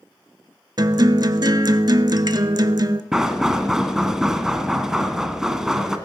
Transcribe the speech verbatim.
(no speech)